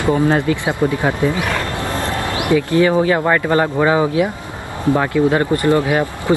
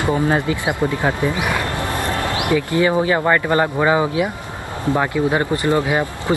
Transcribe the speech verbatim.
तो हम नज़दीक से आपको दिखाते हैं। एक ये हो गया वाइट वाला घोड़ा हो गया, बाकी उधर कुछ लोग हैं, कुछ